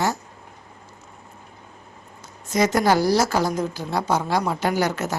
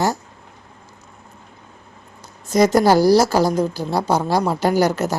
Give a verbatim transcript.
சேர்த்து நல்லா கலந்து விட்டுருங்க. பாருங்கள் மட்டனில் இருக்க